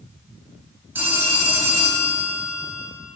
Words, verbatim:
(no speech)